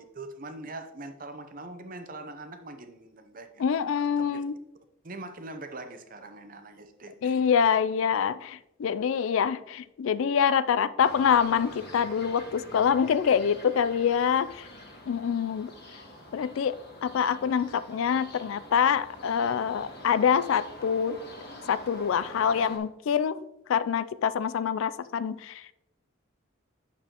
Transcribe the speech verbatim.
itu. Cuman ya mental makin lama mungkin mental anak-anak makin lembek ya. Mm-mm. Ini makin lembek lagi sekarang ini anak S D. Iya, iya. Jadi ya, jadi ya rata-rata pengalaman kita dulu waktu sekolah mungkin kayak gitu kali ya. Mm-mm. Berarti apa aku nangkapnya ternyata uh, ada satu satu dua hal yang mungkin karena kita sama-sama merasakan